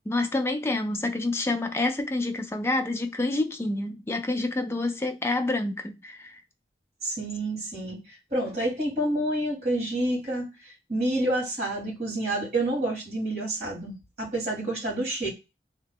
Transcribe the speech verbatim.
Nós também temos, só que a gente chama essa canjica salgada de canjiquinha. E a canjica doce é a branca. Sim, sim. Pronto, aí tem pamonha, canjica, milho assado e cozinhado. Eu não gosto de milho assado, apesar de gostar do cheiro.